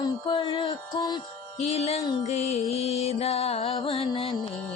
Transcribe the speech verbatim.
பழுக்கும் இலங்கை ராவணனே